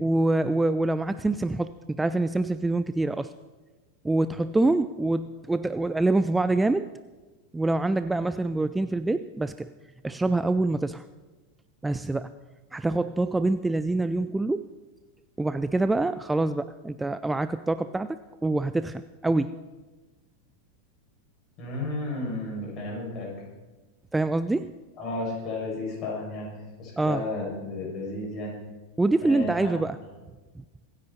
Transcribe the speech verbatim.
و... و... ولو معاك سمسم حط، انت عارف ان السمسم فيه دهون كتيره اصلا، وتحطهم وت... وت... وتقلبهم في بعض جامد. ولو عندك بقى مثلا بروتين في البيت بس كده اشربها اول ما تصحى، بس بقى هتاخد طاقه بنت لذينه اليوم كله. وبعد كده بقى خلاص بقى انت معاك الطاقه بتاعتك وهتتخن قوي. امم فهمتك. فاهم قصدي؟ اه شكلها لذيذ فعلا يعني، اه، شكلها ل- لذيذ يعني. وضيف اللي انت عايزه آه، بقى.